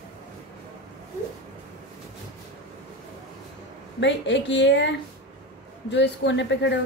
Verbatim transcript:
भाई एक ये है जो इस कोने पे खड़े हो